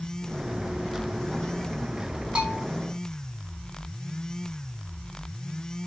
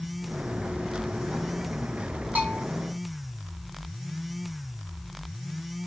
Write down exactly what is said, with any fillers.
(no speech)